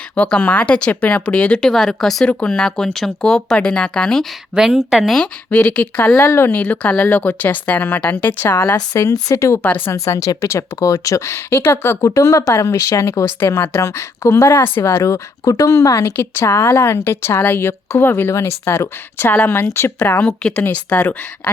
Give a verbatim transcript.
ఒక మాట చెప్పినప్పుడు ఎదుటివారు కసురుకున్నా కొంచెం కోప్పడినా కానీ వెంటనే వీరికి కళ్ళల్లో నీళ్ళు కళ్ళల్లోకి వచ్చేస్తాయి అన్నమాట. అంటే చాలా సెన్సిటివ్ పర్సన్స్ అని చెప్పి చెప్పుకోవచ్చు. ఇక కుటుంబ పరం విషయానికి వస్తే మాత్రం కుంభరాశి వారు కుటుంబానికి చాలా అంటే చాలా ఎక్కువ విలువనిస్తారు, చాలా మంచి ప్రాముఖ్యతను ఇస్తారు.